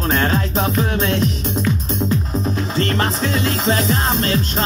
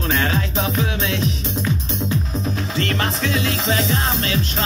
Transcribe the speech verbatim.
Unerreichbar für mich. Die Maske liegt vergraben im Schrank.